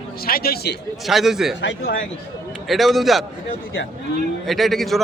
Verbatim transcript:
ষাট হইছে ষাট হইছে ষাট হয়ে গেছে। এটাও দুই জাত, এটাও দুই জাত। এটা এটা কি জোড়া?